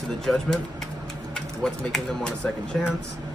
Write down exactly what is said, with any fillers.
to the judgment, what's making them want a second chance,